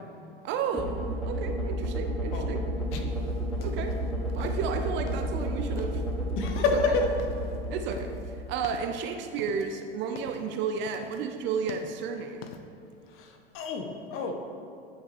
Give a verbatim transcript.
Oh, okay, interesting, interesting. Okay, I feel I feel like that's something we should have. It's okay. Uh, in Shakespeare's Romeo and Juliet, what is Juliet's surname? Oh, oh.